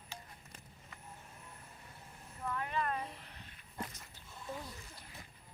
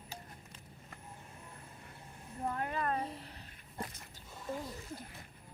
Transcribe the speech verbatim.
Rồi rồi. Ui.